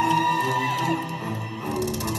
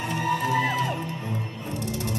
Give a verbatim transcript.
(no speech)